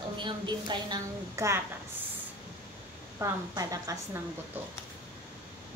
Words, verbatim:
Uminom din kayo ng gatas. Pampalakas ng buto.